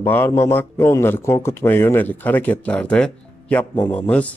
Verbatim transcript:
bağırmamak ve onları korkutmaya yönelik hareketler de yapmamamız